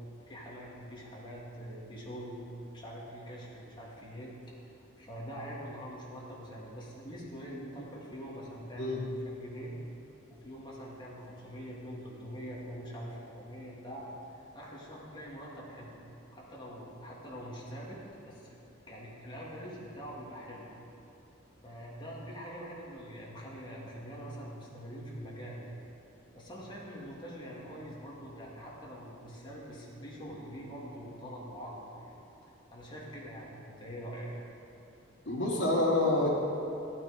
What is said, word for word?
في حالات مفيش حالات، آه، في شغل مش عارف ايه، كشف مش عارف في ايه. فده هياخد اه مش مرتب ثابت، بس ميزته ايه، ان انت ممكن في يوم مثلا تاخد مم. ألفين جنيه، وفي يوم مثلا تاخد خمسمية، في يوم تلتمية، في يوم مش عارف أربعمية بتاع. اخر الشهر تلاقي مرتب حلو، حتى لو حتى لو مش ثابت، بس يعني الافريج بتاعه بيبقى حلو. فده دي الحاجه الوحيده اللي يعني مخلي مخلينا مثلا مستمرين في المجال يعني. بس انا شايف ان المونتاج يعني كويس برضه، يعني حتى لو مش ثابت بس ليه شغل، ليه برضه طلب وعرض يعني. انا شايف كده يعني، انت ايه رايك؟ بص انا